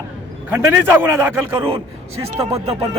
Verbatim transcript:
खंडणीचा गुन्हा दाखल करून शिस्तबद्ध पद्धत